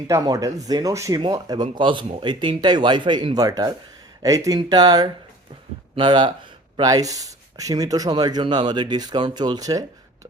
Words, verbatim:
তিনটা মডেল জেনো, শিমো এবং কসমো, এই তিনটাই ওয়াইফাই ইনভার্টার। এই তিনটার আপনারা প্রাইস সীমিত সময়ের জন্য আমাদের ডিসকাউন্ট চলছে,